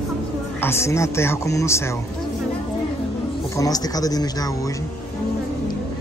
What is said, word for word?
assim na terra como no céu. O pão nosso de cada dia nos dá hoje.